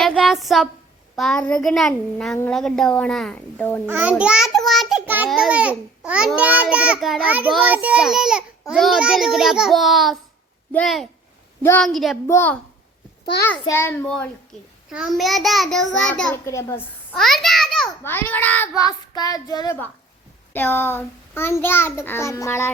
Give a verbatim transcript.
ഞങ്ങളൊക്കെ Donna Don നമ്മളെ